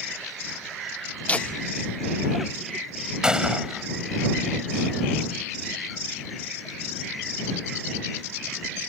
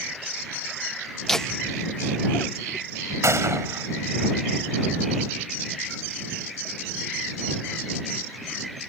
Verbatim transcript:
(no speech)